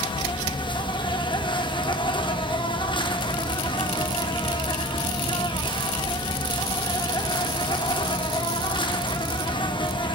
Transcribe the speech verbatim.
(no speech)